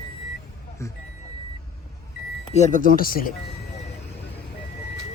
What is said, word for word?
ইয়ার একজন একটা ছেলে